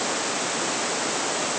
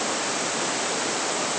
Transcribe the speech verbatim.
(no speech)